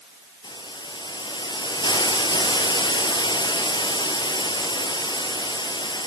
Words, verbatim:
(no speech)